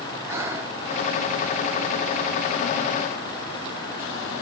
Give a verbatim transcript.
(no speech)